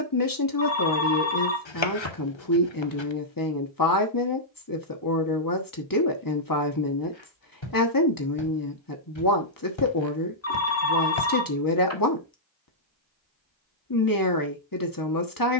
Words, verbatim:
Submission to authority is as complete in doing a thing in five minutes, if the order was to do it in five minutes, as in doing it at once, if the order was to do it at once. Mary, it is almost time